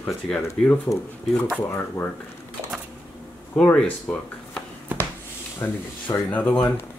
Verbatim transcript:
put together. Beautiful, beautiful artwork. Glorious book. Let me show you another one.